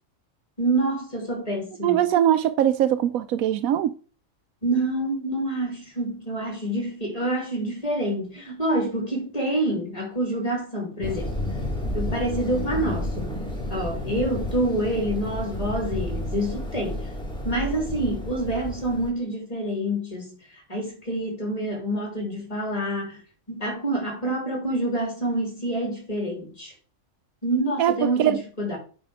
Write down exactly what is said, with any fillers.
Nossa, eu sou Mas péssima. você não acha parecido com português, não? Não, não acho. Eu acho difícil, eu acho diferente. Lógico que tem a conjugação, por exemplo, é parecido com a nossa. Ó, eu, tu, ele, nós, vós, eles. Isso tem. Mas assim, os verbos são muito diferentes. A escrita, o, me- o modo de falar, a, co- a própria conjugação em si é diferente. É Nossa, eu tenho porque muita dificuldade.